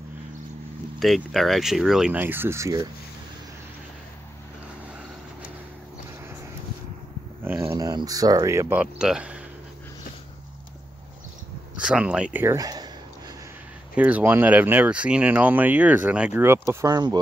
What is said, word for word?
they are actually really nice this year. And I'm sorry about the sunlight here. Here's one that I've never seen in all my years, and I grew up a farm boy.